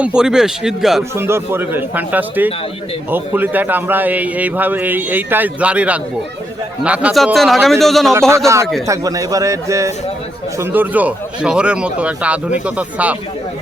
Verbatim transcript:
পরিবেশ ঈদগাহ সুন্দর পরিবেশ ফ্যান্টাস্টিক হোপফুলি দ্যাট আমরা এই এইভাবে এই এইটাই জারি রাখবো। আপনি চাচ্ছেন আগামীতেও যেন অব্যাহত থাকে থাকবে না। এবারে যে সৌন্দর্য শহরের মতো একটা আধুনিকতার ছাপ